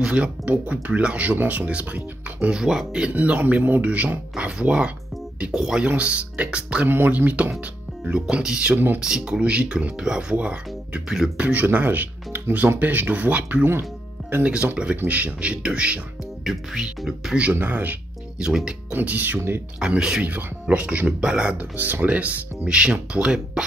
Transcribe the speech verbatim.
ouvrir beaucoup plus largement son esprit. On voit énormément de gens avoir des croyances extrêmement limitantes. Le conditionnement psychologique que l'on peut avoir depuis le plus jeune âge nous empêche de voir plus loin. Un exemple avec mes chiens. J'ai deux chiens. Depuis le plus jeune âge, ils ont été conditionnés à me suivre. Lorsque je me balade sans laisse, mes chiens pourraient